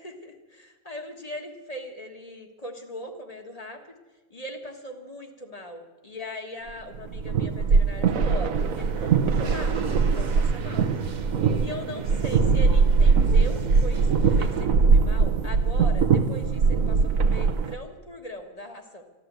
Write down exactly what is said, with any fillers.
Aí um dia ele fez, ele continuou comendo rápido e ele passou muito mal. E aí a- uma amiga minha veterinária falou, ó, ele come muito rápido, ele pode passar mal. E eu não sei se ele entendeu que foi isso que fez ele comer mal. Agora, depois disso, ele passou a comer grão por grão da ração.